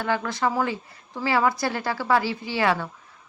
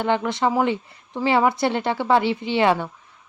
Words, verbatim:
লাগলো, শ্যামলী তুমি আমার ছেলেটাকে বাড়ি ফিরিয়ে আনো।